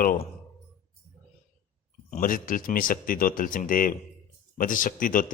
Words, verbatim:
करो। मृत तिलस्मी शक्ति दो तिलस्मी देव, मृत शक्ति दो